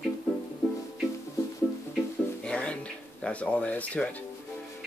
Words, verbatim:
And that's all there is to it.